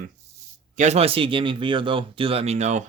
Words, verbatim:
If you guys want to see a gaming video though, do let me know.